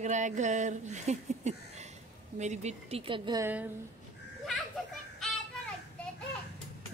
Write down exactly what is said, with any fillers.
लग रहा है घर मेरी बेटी का घर।